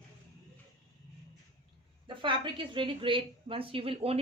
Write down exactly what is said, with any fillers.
The fabric is really great. Once you will own it,